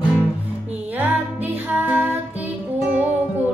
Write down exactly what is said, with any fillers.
Niat di hatiku